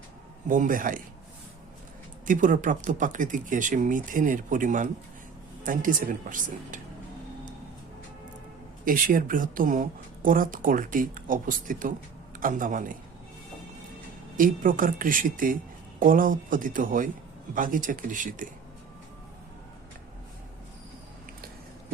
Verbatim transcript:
Bombay high. ত্রিপুরার প্রাপ্ত প্রাকৃতিক গ্যাসে মিথেনের পরিমাণ নাইনটি সেভেন পার্সেন্ট। এশিয়ার বৃহত্তম করাতকলটি অবস্থিত আন্দামানে। এই প্রকার কৃষিতে কলা উৎপাদিত হয় বাগিচা কৃষিতে।